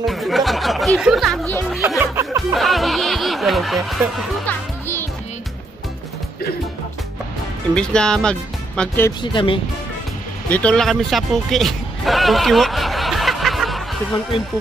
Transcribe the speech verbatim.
你出长烟鱼，出长烟鱼，出长烟鱼. Imbis na mag mag K F C kami, dito lang kami sa Puki. Puki Walk.